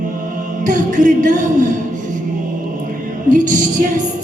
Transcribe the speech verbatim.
так ридала від щастя.